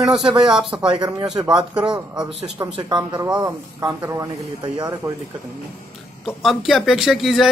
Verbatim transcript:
दिनों से भाई आप सफाई कर्मियों से बात करो, अब सिस्टम से काम करवाओ, हम काम करवाने के लिए तैयार है, कोई दिक्कत नहीं है। तो अब क्या अपेक्षा की जाए?